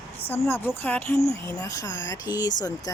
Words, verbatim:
สำหรับลูกค้าท่านไหนนะคะที่สนใจ